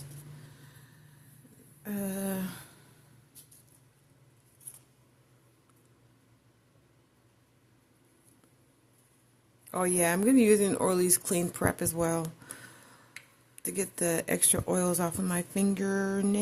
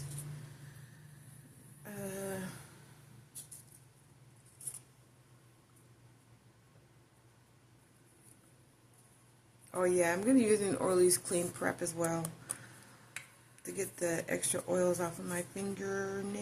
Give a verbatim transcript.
Uh, oh yeah, I'm going to be using Orly's Clean Prep as well to get the extra oils off of my fingernails.